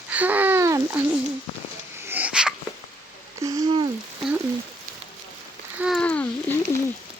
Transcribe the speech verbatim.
Ha, um, ha, um, ha, um,